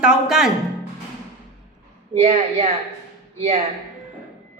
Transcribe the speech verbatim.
Tahu kan? Ya, ya, ya.